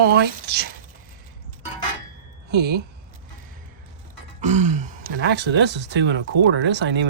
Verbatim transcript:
Oink. He. And actually, this is two and a quarter. This ain't even